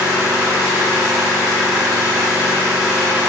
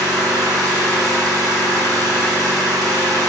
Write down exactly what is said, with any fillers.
(no speech)